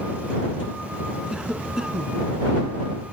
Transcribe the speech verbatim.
(no speech)